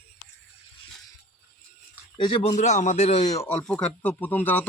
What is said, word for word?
এই যে বন্ধুরা আমাদের ওই অল্প খাদ্য প্রথম যারা